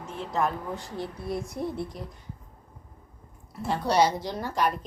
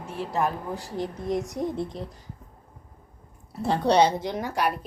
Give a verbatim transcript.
দিয়ে ডাল বসিয়ে দিয়েছি। এদিকে দেখো একজন না কালকে